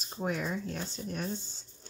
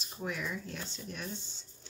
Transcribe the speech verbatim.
square. Yes, it is.